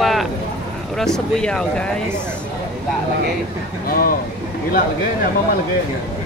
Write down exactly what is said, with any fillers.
Pak, udah sebuyau guys. Oh, gila lagi, mama lagi.